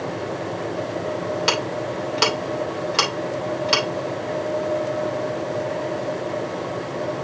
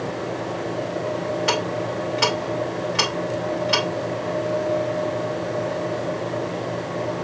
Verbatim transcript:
(no speech)